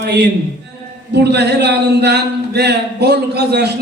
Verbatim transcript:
Burada helalinden ve bol kazançlı